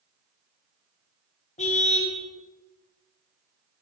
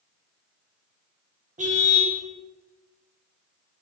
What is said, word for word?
(no speech)